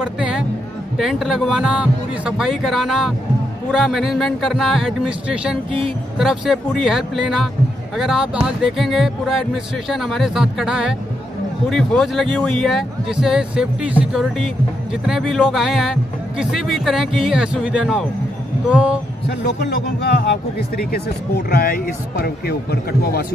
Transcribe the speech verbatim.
करते हैं। टेंट लगवाना, पूरी सफाई कराना, पूरा मैनेजमेंट करना, एडमिनिस्ट्रेशन की तरफ से पूरी हेल्प लेना। अगर आप आज देखेंगे पूरा एडमिनिस्ट्रेशन हमारे साथ खड़ा है, पूरी फौज लगी हुई है, जिससे सेफ्टी सिक्योरिटी जितने भी लोग आए हैं किसी भी तरह की असुविधा ना हो। तो सर लोकल लोगों का आपको किस तरीके से सपोर्ट रहा है इस पर्व के ऊपर कठुआ वासी?